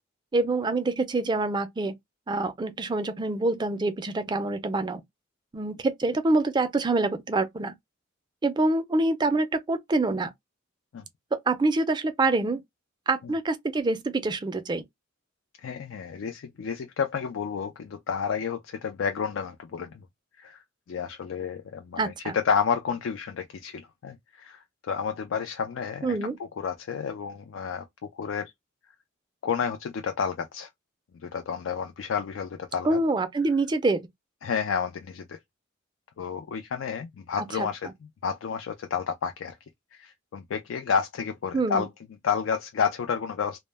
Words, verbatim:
এবং আমি দেখেছি যে আমার মাকে আ অনেকটা সময় যখন আমি বলতাম যে, "এই পিঠাটা কেমন? এটা বানাও।" উম খেতে চাই, তখন বলত যে, "এত ঝামেলা করতে পারব না।" এবং উনি তেমন একটা করতেনও না। হুম। তো আপনি যেহেতু আসলে পারেন, হুম। আপনার কাছ থেকে রেসিপিটা শুনতে চাই। হ্যাঁ, হ্যাঁ। রেসিপি রেসিপিটা আপনাকে বলব। কিন্তু তার আগে হচ্ছে এটার ব্যাকগ্রাউন্ডটা আমি একটু বলে নেব। যে আসলে মানে আচ্ছা। সেটাতে আমার কন্ট্রিবিউশনটা কি ছিল, হ্যাঁ? তো আমাদের বাড়ির সামনে হুম, একটা পুকুর আছে এবং আ পুকুরের কোনায় হচ্ছে দুই টা তালগাছ। দুই টা দণ্ডায়মান বিশাল, বিশাল দুই টা ও তালগাছ। আপনাদের নিজেদের? হ্যাঁ, হ্যাঁ, আমাদের নিজেদের। তো ওইখানে ভাদ্র আচ্ছা, মাসে আচ্ছা। ভাদ্র মাসে হচ্ছে তালটা পাকে আরকি। এবং পেকে গাছ থেকে পড়ে। হুম, তাল কিন তাল গাছ গাছে ওঠার কোন ব্যবস্থা